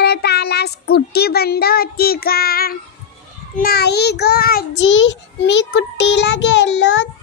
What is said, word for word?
ताला कुट्टी बंद होती का? नाही ग आजी, मी कुट्टीला गेलो